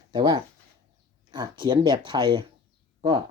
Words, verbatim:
แต่ว่าอ่ะเขียนแบบไทยก็